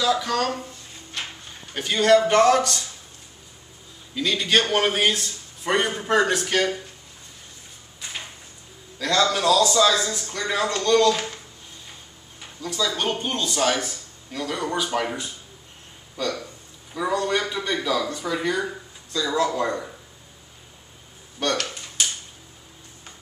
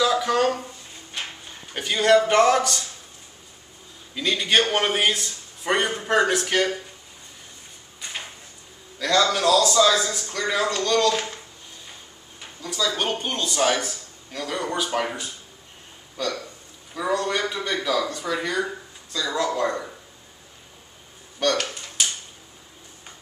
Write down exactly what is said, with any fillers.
dot com. If you have dogs, you need to get one of these for your preparedness kit. They have them in all sizes, clear down to little, looks like little poodle size. You know, they're the worst biters. But clear all the way up to a big dog. This right here, it's like a Rottweiler. But